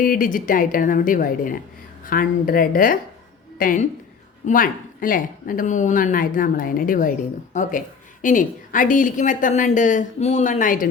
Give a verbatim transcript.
Three digit ആയിട്ടാണ് നമ്മൾ divide ചെയ്യുന്നത്. ഹൺഡ്രഡ്, ടെൻ, വൺ അല്ലേ, എന്നിട്ട് മൂന്നെണ്ണമായിട്ട് നമ്മൾ അതിനെ ഡിവൈഡ് ചെയ്തു. ഓക്കെ, ഇനി അടിയിലേക്കും എത്ര എണ്ണം ഉണ്ട്? മൂന്നെണ്ണമായിട്ടുണ്ട്.